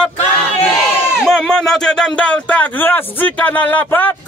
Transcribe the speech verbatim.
Maman Notre-Dame d'Alta, grâce du canal la pape.